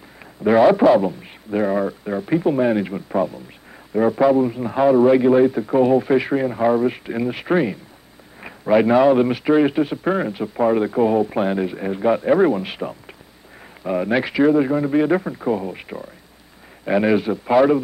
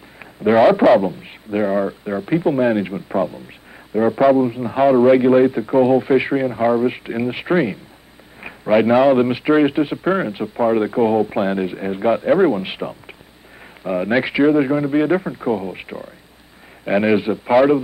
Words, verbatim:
There are problems. There are, there are people management problems. There are problems in how to regulate the coho fishery and harvest in the stream. Right now, the mysterious disappearance of part of the coho plant is, has got everyone stumped. Uh, next year, there's going to be a different coho story. And as a part of